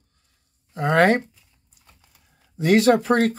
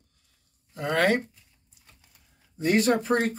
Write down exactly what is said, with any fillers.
All right. These are pretty